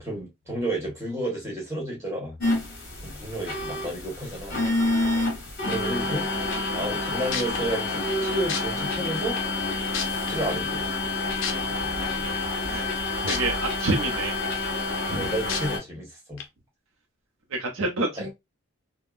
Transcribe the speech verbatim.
그럼 동료가 이제 불구가 돼서 이제 쓰러져 있잖아. 동료가 이렇게 막 많이 욕하잖아. 그래서 아 장난이었어야 치료를 못하면서 치료 안 해줘. 그게 아침이네. 내가 치료 재밌었어. 근데 같이 했던 친